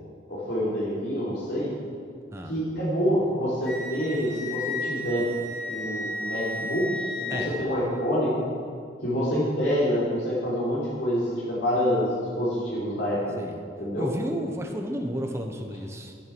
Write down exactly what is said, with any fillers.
qual foi o Tekken, eu não sei, Hã. que é bom você ter, se você tiver um MacBook e você É. tem um iPhone, que você integra, consegue fazer um monte de coisa, se tiver vários dispositivos da Apple, Sim. Eu entendeu? vi o, acho que foi o Nando Moura falando sobre isso.